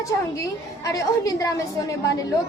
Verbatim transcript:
चाहूंगी। अरे और निंद्रा में सोने वाले लोग